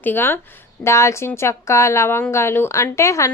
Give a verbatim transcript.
కొద్దిగా దాల్చిన చెక్క, లవంగాలు అంటే